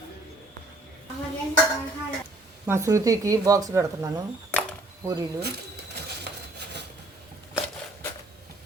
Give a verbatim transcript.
మా శృతికి బాక్స్ పెడుతున్నాను పూరీలు.